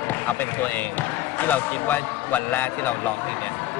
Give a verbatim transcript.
เอาเป็นตัวเองที่เราคิดว่าวันแรกที่เราร้องเพลงนี้